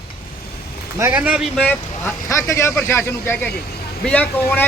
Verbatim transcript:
ਮੈਂ ਕਹਿੰਦਾ ਵੀ ਮੈਂ ਥੱਕ ਗਿਆ ਪ੍ਰਸ਼ਾਸਨ ਨੂੰ ਕਹਿ ਕੇ ਵੀ ਆ ਕੌਣ ਹੈ